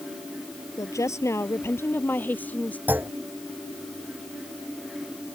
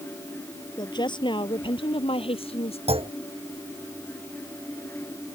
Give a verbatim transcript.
But just now, repenting of my hastiness...